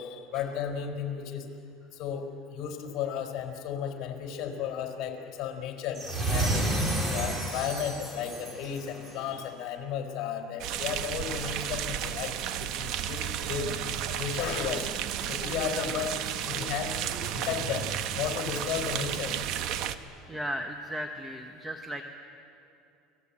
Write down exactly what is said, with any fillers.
But the main thing which is so used for us and so much beneficial for us, like it's our nature and the environment, like the trees and plants and the animals are there. They are all universal, like they will nature to us. So we are the ones who have to protect them, not to disturb the nature. Yeah, exactly. Just like